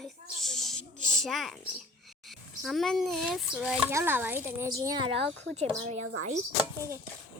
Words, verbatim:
ရှာအမနဲ့ဖရရောက်လာပါပြီတကယ်ချင်းကတော့ခုချိန်မှရောက်ပါပြီ